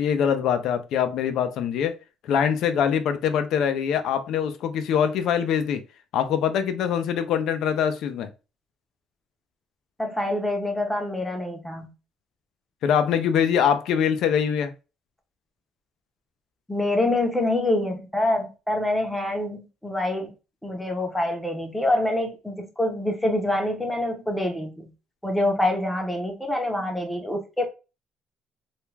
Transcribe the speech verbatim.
ये गलत बात है आपकी, आप मेरी बात समझिए। क्लाइंट से गाली पढ़ते पढ़ते रह गई है, आपने उसको किसी और की फाइल भेज दी। आपको पता है कितना सेंसिटिव कंटेंट रहता है उस चीज में। सर फाइल भेजने का काम मेरा नहीं था। फिर आपने क्यों भेजी? आपके मेल से गई हुई है। मेरे मेल से नहीं गई है सर। सर मैंने हैंड वाइप, मुझे वो फाइल देनी थी और मैंने जिसको जिससे भिजवानी थी मैंने उसको दे दी थी। मुझे वो फाइल जहाँ देनी थी मैंने वहां दे दी थी। उसके